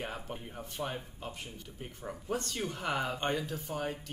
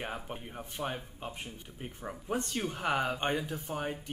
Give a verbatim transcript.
gap, but you have five options to pick from. Once you have identified the